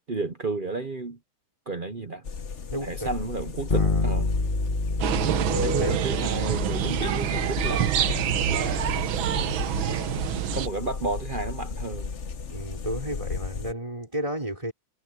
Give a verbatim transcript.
Đi định cư để lấy, gọi là cái gì ta? Đúng Thẻ rồi. xanh với lại quốc tịch. À. Ờ. Cái này thứ hai người quốc tịch quốc tịch là có một cái passport thứ hai nó mạnh hơn. Ừ, tôi thấy vậy mà nên cái đó nhiều khi